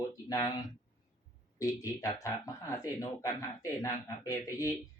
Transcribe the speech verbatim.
จินังอิทิตัทธะมหาเสโนกันหะเสนังอเปตยิ